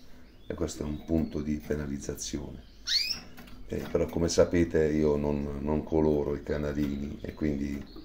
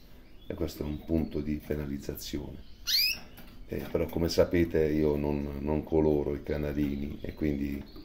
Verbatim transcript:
e questo è un punto di penalizzazione. Eh, però come sapete io non, non coloro i canalini e quindi